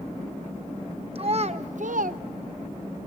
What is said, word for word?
I want to fish.